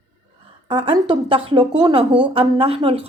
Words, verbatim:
أأنتم تخلقونه أم نحن الخالقون